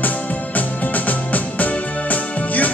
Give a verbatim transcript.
(no speech)